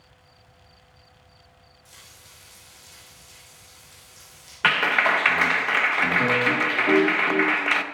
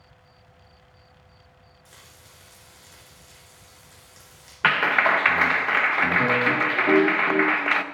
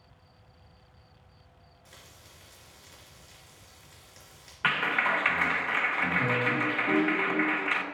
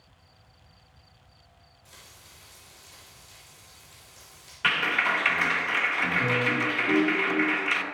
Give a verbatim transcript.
(no speech)